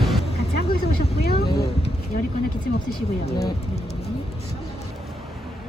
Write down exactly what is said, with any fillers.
같이 한국에서 오셨고요. 네. 열 있거나 기침 없으시고요. 네. 네.